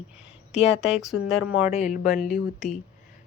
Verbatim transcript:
ती आता एक सुंदर मॉडेल बनली होती.